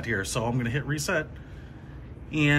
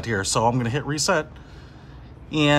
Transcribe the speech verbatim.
here. So I'm going to hit reset. And